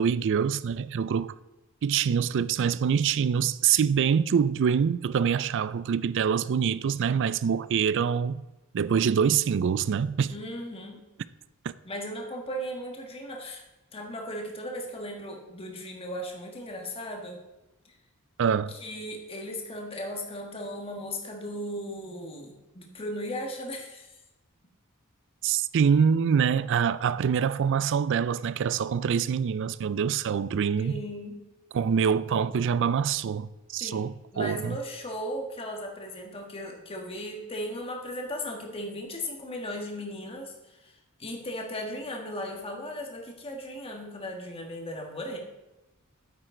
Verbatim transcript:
E-Girls, né? Era o grupo. E tinha os clipes mais bonitinhos. Se bem que o Dream, eu também achava o clipe delas bonitos, né? Mas morreram depois de dois singles, né? Uhum. Mas eu não acompanhei muito o Dream, não. Sabe uma coisa que toda vez que eu lembro do Dream eu acho muito engraçado? Ah, Que eles cantam, elas cantam uma música do, do Pro Nuyasha, né? sim, né? A, a primeira formação delas, né? Que era só com três meninas. Meu Deus do céu, o Dream Sim, comeu o pão que o diabo amassou. sim. Mas no Socorro. show que elas apresentam, que eu, que eu vi, tem uma apresentação que tem vinte e cinco milhões de meninas e tem até a Dream lá. E eu falo, olha, essa daqui que é a Dream quando a Dream ainda era morena.